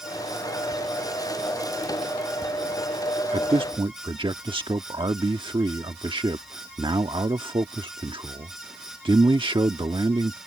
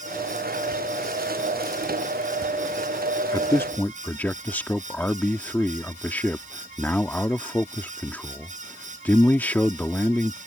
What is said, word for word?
At this point, projectoscope R B three of the ship, now out of focus control, dimly showed the landing